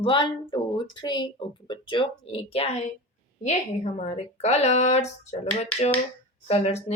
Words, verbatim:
One two three. Okay बच्चों, ये क्या है? ये है हमारे कलर्स। चलो बच्चों, कलर्स ने